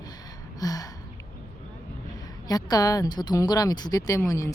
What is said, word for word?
아 약간 저 동그라미 두 개 때문인지